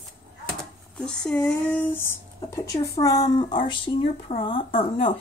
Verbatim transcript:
This is a picture from our senior prom, or no,